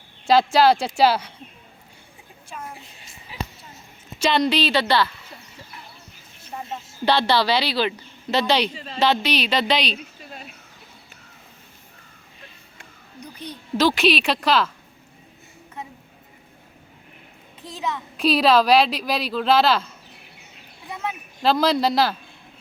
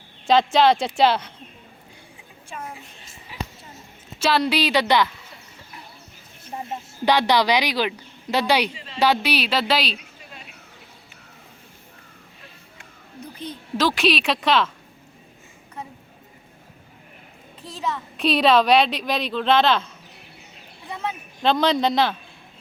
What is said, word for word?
ਚਾਚਾ ਚਾਚਾ ਚਾਂਦੀ ਦੱਦਾ ਦਾਦਾ ਵੈਰੀ ਗੁੱਡ ਦੱਦਾ ਹੀ ਦਾਦੀ ਦੱਦਾ ਹੀ ਦੁਖੀ ਦੁਖੀ ਖੱਖਾ खीरा खीरा वेरी वेरी गुड रारा रमन रमन नन्ना